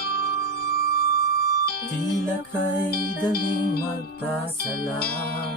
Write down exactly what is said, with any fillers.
Tila ka'y daling magpasalamat.